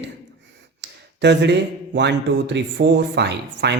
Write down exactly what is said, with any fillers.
Thursday, one, two, three, four, five. five